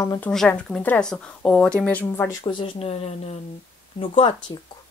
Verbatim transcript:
realmente um género que me interessa, ou até mesmo várias coisas no, no, no gótico.